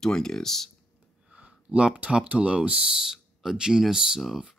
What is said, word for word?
doing is Leptoptelos, a genus of